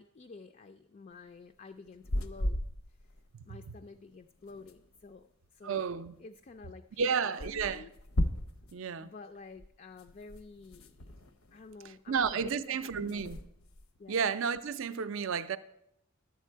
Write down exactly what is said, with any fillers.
eat it, I my I begin to bloat. My stomach begins bloating. So so Oh, it's kind of like yeah, painful for yeah, me, yeah. but like uh, very, I don't know. I'm No, not it's the used to same for me. Yeah. Yeah, no, it's the same for me. Like that.